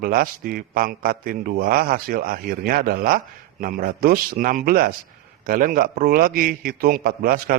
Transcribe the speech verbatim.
belas dipangkatin dua, hasil akhirnya adalah enam ratus enam belas. Kalian nggak perlu lagi hitung empat belas kali